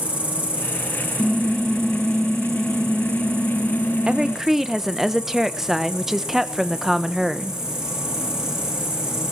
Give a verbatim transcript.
Every creed has an esoteric side which is kept from the common herd.